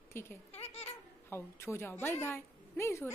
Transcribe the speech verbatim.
ठीक है, आओ सो जाओ, बाय बाय। नहीं सो